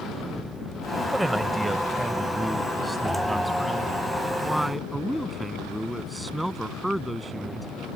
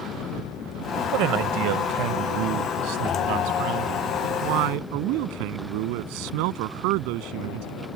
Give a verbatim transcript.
What an ideal kangaroo, sniffed Hans Friend. Why, a real kangaroo would have smelt or heard those humans